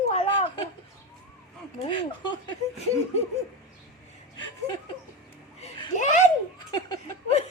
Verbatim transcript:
หัวหลอกเย็น